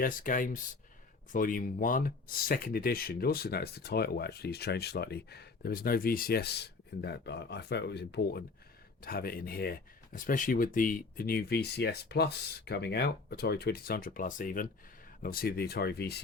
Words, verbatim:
Yes Games, Volume one, Second Edition. You'll also notice the title actually has changed slightly. There was no V C S in that, but I felt it was important to have it in here, especially with the, the new V C S Plus coming out, Atari twenty hundred Plus even. Obviously the Atari V C